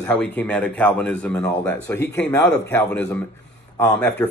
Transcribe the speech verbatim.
how he came out of Calvinism and all that. So he came out of Calvinism um, after